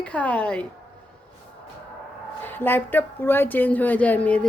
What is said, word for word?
খাই, লাইফটা পুরাই চেঞ্জ হয়ে যায় মেয়েদের।